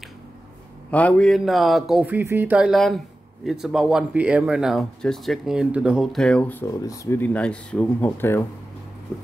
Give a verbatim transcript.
Hi, we're in uh, Koh Phi Phi, Thailand. It's about one P M right now. Just checking into the hotel. So this is really nice room hotel.